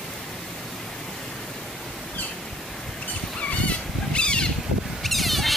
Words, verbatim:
(no speech)